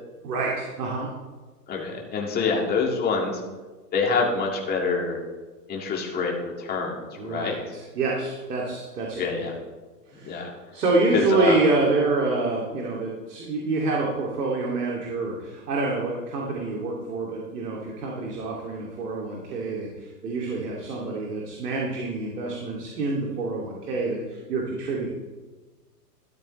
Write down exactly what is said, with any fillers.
Uh-huh. Okay. And so yeah, those ones, they have much better interest rate returns, right? Right. Yes, that's that's it. Yeah, yeah. Yeah. So 'Cause, usually, uh, um they're, uh, you know, it's you you have a portfolio manager, or I don't know what company you work for, but, you know, if your company's offering a four oh one k, they they usually have somebody that's managing the investments in the four oh one k that you're contributing